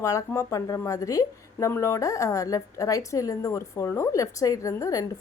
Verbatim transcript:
வழக்கமாக பண்ணுற மாதிரி நம்மளோட லெஃப்ட் ரைட் சைட்லேருந்து ஒரு ஃபோல்டும் லெஃப்ட் சைட்லேருந்து ரெண்டு